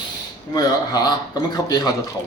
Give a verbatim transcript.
咁啊嚇，咁樣吸幾下就頭